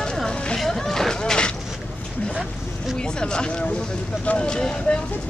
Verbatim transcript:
Oui, ça va.